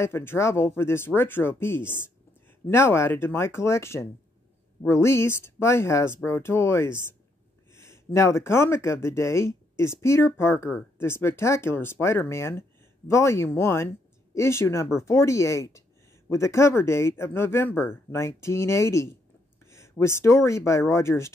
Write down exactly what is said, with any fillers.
life and travel for this retro piece, now added to my collection. Released by Hasbro Toys. Now the comic of the day is Peter Parker, The Spectacular Spider-Man, Volume one, Issue number forty-eight, with a cover date of November nineteen eighty, with story by Roger